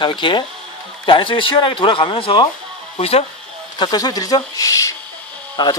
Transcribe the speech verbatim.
자, 이렇게 안쪽에 시원하게 돌아가면서 보이시죠? 닭다리 소리 들리죠? 쉬. 아,